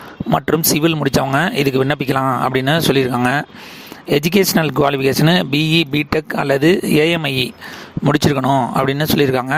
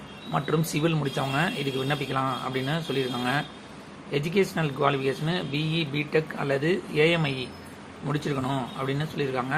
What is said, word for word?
மற்றும் சிவில் முடித்தவங்க இதுக்கு விண்ணப்பிக்கலாம் அப்படின்னு சொல்லியிருக்காங்க. எஜுகேஷ்னல் குவாலிஃபிகேஷனு பிஇ பிடெக் அல்லது ஏஎம்ஐஇ முடிச்சிருக்கணும் அப்படின்னு சொல்லியிருக்காங்க.